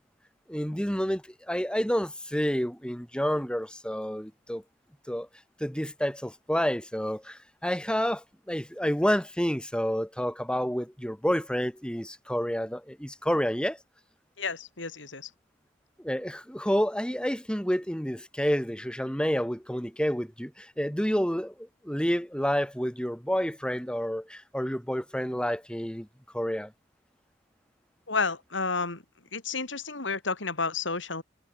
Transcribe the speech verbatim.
In this moment, I, I don't see in younger so to to to these types of play. So I have I, I one thing so talk about with your boyfriend is Korean is Korean, yes. Yes, yes, yes, yes. Uh, how I, I think with in this case the social media will communicate with you. Uh, do you l- live life with your boyfriend or or your boyfriend life in Korea? Well, um, it's interesting. We're talking about social.